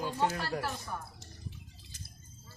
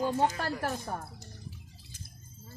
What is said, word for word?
Mau makan kau.